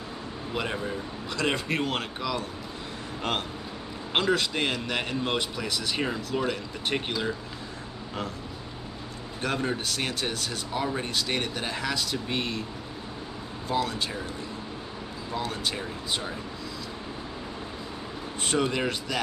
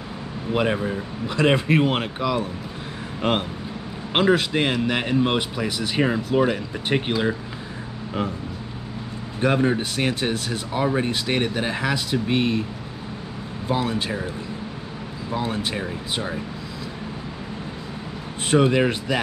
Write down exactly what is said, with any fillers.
whatever, whatever you want to call them. Um, understand that in most places, here in Florida in particular, um, Governor DeSantis has already stated that it has to be voluntarily. Voluntary, sorry. So there's that.